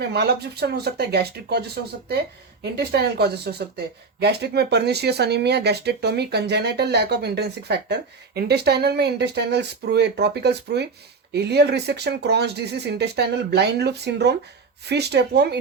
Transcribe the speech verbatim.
मालअब्जॉर्प्शन हो सकता है, गैस्ट्रिक कॉजेस हो सकते हैं, इंटेस्टाइनल कॉजेस हो सकते हैं। गैस्ट्रिक में pernicious anaemia, gastrectomy, congenital lack of intrinsic factor. Intestinal में intestinal स्प्रूई, tropical स्प्रूई, ileal resection, क्रॉन्स disease, intestinal blind loop syndrome, fish tapeworm,